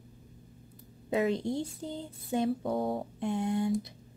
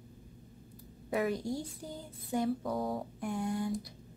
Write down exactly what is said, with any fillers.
Very easy, simple, and